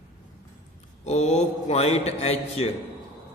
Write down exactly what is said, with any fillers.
O point H